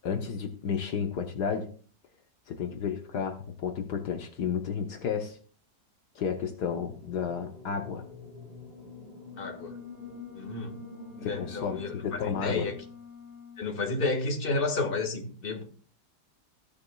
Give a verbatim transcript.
antes de mexer em quantidade, você tem que verificar um ponto importante que muita gente esquece, que é a questão da água. Água. Uhum. Você é, consome, não, você não faz ideia água. Que, eu não fazia ideia que isso tinha relação, mas assim, bebo